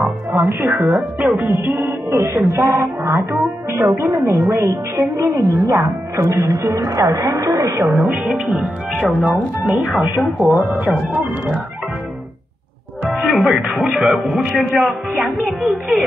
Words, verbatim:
黄氏河、六必居、叶圣斋、华都，手边的美味，身边的营养，从平均到餐桌的手农食品，手农美好生活走不得。净味除醛无添加，强面秘制。